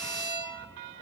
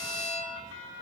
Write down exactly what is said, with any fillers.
(no speech)